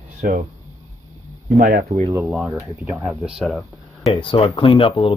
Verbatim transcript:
So you might have to wait a little longer if you don't have this set up. Okay, so I've cleaned up a little